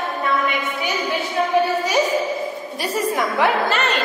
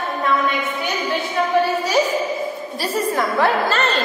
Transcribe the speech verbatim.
Now next is, which number is this? This is number nine.